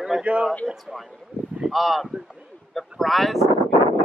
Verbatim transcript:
There we go. That's fine. Um, the prize is going to be